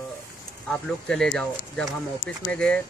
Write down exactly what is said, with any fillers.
आप लोग चले जाओ। जब हम ऑफिस में गए